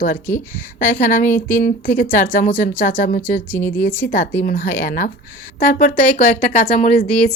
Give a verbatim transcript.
শক্ত আর কি। এখানে আমি তিন থেকে চার চামচের চা চামচের চিনি দিয়েছি, তাতেই মনে হয় এনাফ। তারপর তো এই কয়েকটা কাঁচামরিচ দিয়েছি।